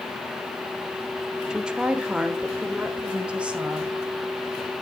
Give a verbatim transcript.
She tried hard but could not begin to sob.